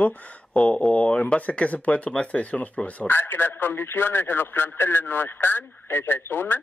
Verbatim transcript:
o, o en base a qué se puede tomar esta decisión los profesores? A que las condiciones en los planteles no están, esa es una.